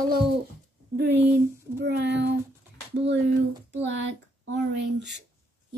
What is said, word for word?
yellow, green, brown, blue, black, orange.